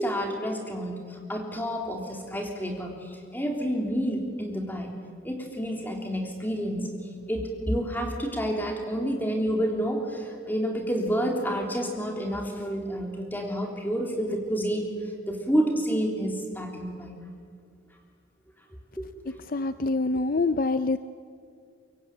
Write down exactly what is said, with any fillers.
Star restaurant atop of the skyscraper. Every meal in Dubai, it feels like an experience. It you have to try that. Only then you will know, you know, because words are just not enough to, uh, to tell how beautiful the cuisine, the food scene is back in Dubai. Exactly, you know, by